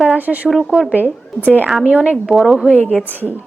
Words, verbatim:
আসা শুরু করবে যে আমি অনেক বড় হয়ে গেছি।